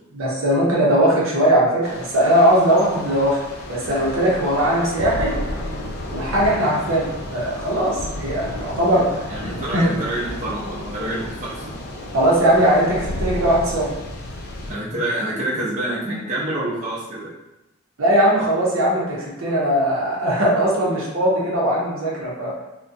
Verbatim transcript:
بس انا ممكن ادوخك شويه على فكره، بس انا لو عاوز ادوخك كنت ادوخك، بس انا قلت لك هو معالم سياحي حاجه احنا عارفينها خلاص، هي تعتبر يعني انت راجل محترم والله، راجل محترم. خلاص يا عم، يعني انت كسبتني كده واحد صفر. انا كده انا كده كسبان، هنكمل ولا خلاص كده؟ لا يا عم خلاص يا عم، انت كسبتني انا. انا اصلا مش فاضي كده وعندي مذاكره.